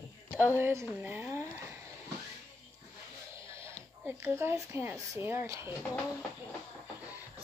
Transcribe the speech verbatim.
Other than that, like you guys can't see our table.